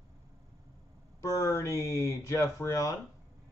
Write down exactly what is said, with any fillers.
Bernie Jeffrey on.